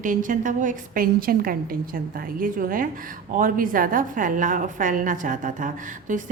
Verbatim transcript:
Tension था वो expansion का इंटेंशन था, ये जो है और भी ज़्यादा फैलना फैलना चाहता था। तो इससे